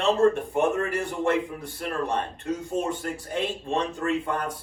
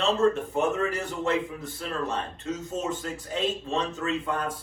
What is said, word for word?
number, the further it is away from the center line. two four six eight, one three five six.